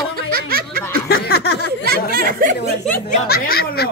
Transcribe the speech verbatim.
La cara.